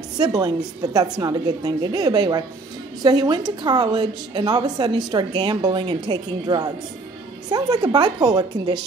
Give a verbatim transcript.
siblings, but that's not a good thing to do. But anyway, so he went to college, and all of a sudden he started gambling and taking drugs. Sounds like a bipolar condition.